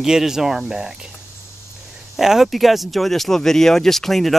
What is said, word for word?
get his arm back. Hey, I hope you guys enjoyed this little video. I just cleaned it up.